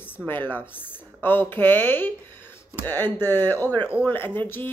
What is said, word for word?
my loves. Okay, and the overall energy